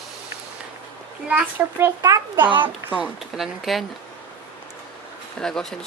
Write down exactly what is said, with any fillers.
La chupeta dela. Pronto, pronto. Ela não quer, não. Ela gosta de